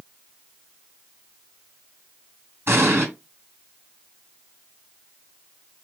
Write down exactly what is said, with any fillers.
(no speech)